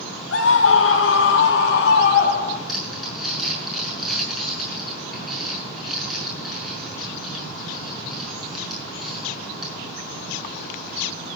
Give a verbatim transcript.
(no speech)